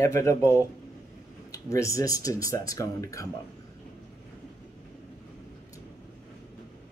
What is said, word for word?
inevitable resistance that's going to come up.